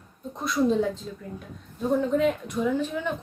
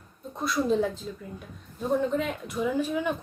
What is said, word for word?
তো খুব সুন্দর লাগছিলো প্রিন্টটা, যখন ওখানে ঝোলানো ছিল না